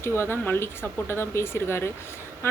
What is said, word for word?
பாசிட்டிவாக தான் மல்லிக்கு சப்போர்ட்டாக தான் பேசியிருக்காரு.